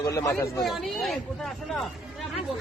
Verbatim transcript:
বললে মাথা